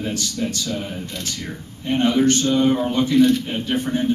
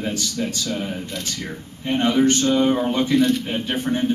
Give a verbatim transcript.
that's that's uh, that's here, and others uh, are looking at, at different individuals.